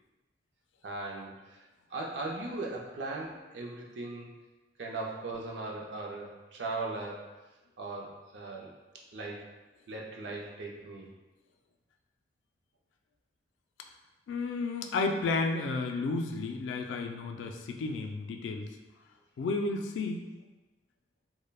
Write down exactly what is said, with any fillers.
And are, are you a plan everything kind of person, or, or a traveler, or uh, like let life take me? Mm, I plan uh, loosely, like I know the city name details. We will see.